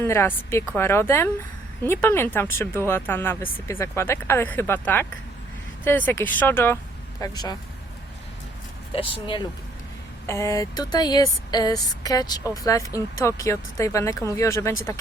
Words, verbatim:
Raz piekła rodem. Nie pamiętam, czy była ta na Wysypie Zakładek, ale chyba tak. To jest jakieś shoujo, także też nie lubię. E, tutaj jest e, Sketch of Life in Tokyo. Tutaj Waneko mówiło, że będzie taki